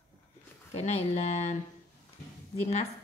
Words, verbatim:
Cái này là gymnast